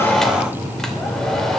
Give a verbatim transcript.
(no speech)